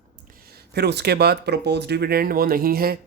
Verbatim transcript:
फिर उसके बाद प्रपोज डिविडेंड वो नहीं है,